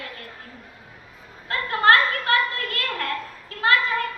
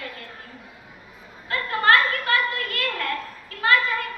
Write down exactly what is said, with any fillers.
पर कमाल की बात तो ये है कि माँ चाहे